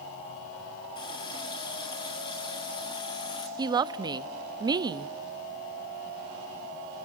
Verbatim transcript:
He loved me. Me.